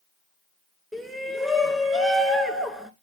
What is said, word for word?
(no speech)